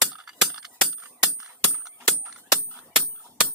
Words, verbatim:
(no speech)